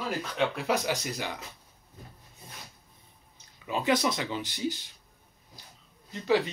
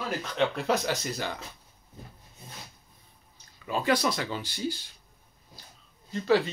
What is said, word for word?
la préface à César. Alors en mille cinq cent cinquante-six, du pavillon